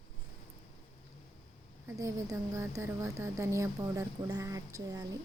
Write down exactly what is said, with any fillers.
అదేవిధంగా తర్వాత ధనియా పౌడర్ కూడా యాడ్ చేయాలి.